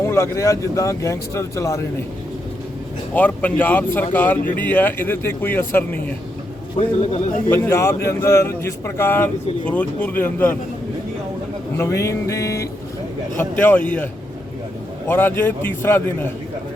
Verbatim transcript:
ਲੱਗ ਰਿਹਾ ਜਿੱਦਾਂ ਗੈਂਗਸਟਰ ਚਲਾ ਰਹੇ ਨੇ ਔਰ ਪੰਜਾਬ ਸਰਕਾਰ ਜਿਹੜੀ ਹੈ ਇਹਦੇ ਤੇ ਕੋਈ ਅਸਰ ਨਹੀਂ ਹੈ। ਪੰਜਾਬ ਦੇ ਅੰਦਰ ਜਿਸ ਪ੍ਰਕਾਰ ਫਿਰੋਜ਼ਪੁਰ ਦੇ ਅੰਦਰ ਨਵੀਨ ਦੀ ਹੱਤਿਆ ਹੋਈ ਹੈ ਔਰ ਅੱਜ ਇਹ ਤੀਸਰਾ ਦਿਨ ਹੈ।